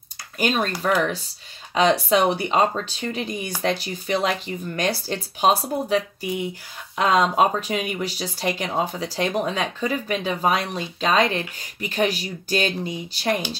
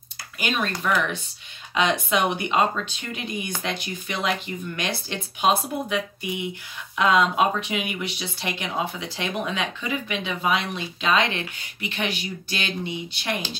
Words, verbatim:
in reverse. Uh, so the opportunities that you feel like you've missed, it's possible that the um, opportunity was just taken off of the table, and that could have been divinely guided because you did need change.